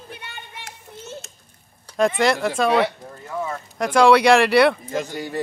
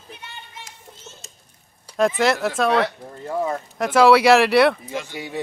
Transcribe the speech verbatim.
That's it? That's all we, there you are. That's all we got to do? You got T V.